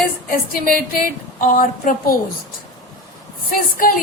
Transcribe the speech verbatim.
is estimated or proposed. Fiscal